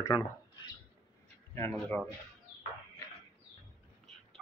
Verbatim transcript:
Pattern यहाँ नज़र आ रहा है।